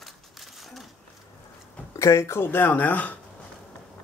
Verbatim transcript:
Okay, it cooled down now.